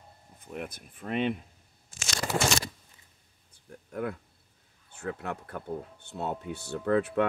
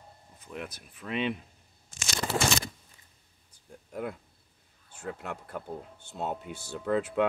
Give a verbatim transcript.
Hopefully that's in frame. It's a bit better. Just ripping up a couple small pieces of birch bark.